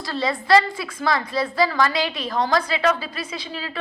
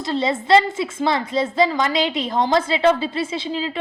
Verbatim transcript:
less than six months, less than one eighty, how much rate of depreciation you need to